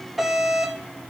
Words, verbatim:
(no speech)